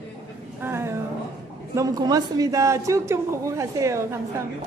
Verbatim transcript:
아유, 너무 고맙습니다. 쭉 좀 보고 가세요. 감사합니다.